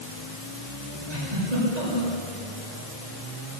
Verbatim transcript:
(no speech)